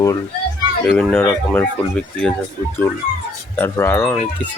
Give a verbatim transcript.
ফুল বিভিন্ন রকমের ফুল বিক্রি হচ্ছে, পুতুল, তারপর আরো অনেক কিছু।